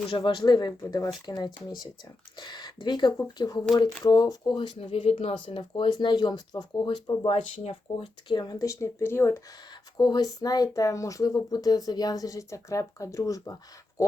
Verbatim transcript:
дуже важливий буде ваш кінець місяця. Двійка кубків говорить про в когось нові відносини, в когось знайомства, в когось побачення, в когось такий романтичний період, в когось, знаєте, можливо, буде зав'язуватися крепка дружба.